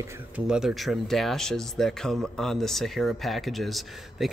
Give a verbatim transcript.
The leather trim dashes that come on the Sahara packages, they